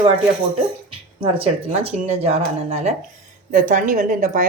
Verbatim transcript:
வாட்டியாக போட்டு நரைச்சி எடுத்துடலாம். சின்ன ஜாரானதுனால இந்த தண்ணி வந்து இந்த பய